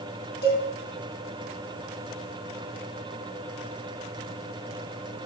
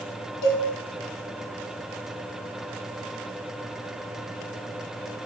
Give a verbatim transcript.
(no speech)